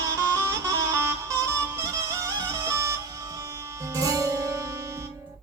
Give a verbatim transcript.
(no speech)